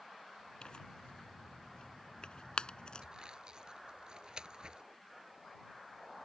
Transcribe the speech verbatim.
(no speech)